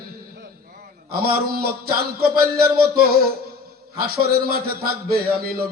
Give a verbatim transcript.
আমার উম্মত চাঁদ কপালের মতো হাসরের মাঠে থাকবে। আমি